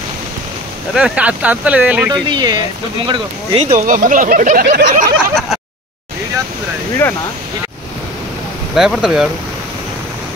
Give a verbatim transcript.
అరే అంతలేదు వీడియోనా భయపడతాడు కాడు